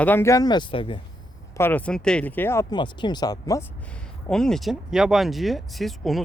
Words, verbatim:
Adam gelmez tabii. Parasını tehlikeye atmaz. Kimse atmaz. Onun için yabancıyı siz unutmayın.